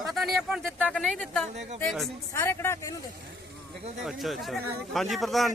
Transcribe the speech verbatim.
ਪਤਾ ਨਹੀਂ ਆਪਾਂ ਨੂੰ ਦਿੱਤਾ ਕਿ ਨਹੀਂ ਦਿੱਤਾ ਤੇ ਸਾਰੇ ਕਢਾ ਕੇ ਇਹਨੂੰ ਦੇ। ਅੱਛਾ ਅੱਛਾ, ਹਾਂਜੀ ਪ੍ਰਧਾਨ।